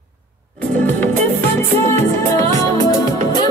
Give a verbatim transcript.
If I tell you